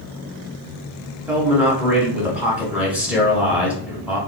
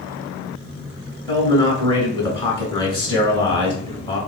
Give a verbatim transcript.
Feldman operated with a pocket knife sterilized in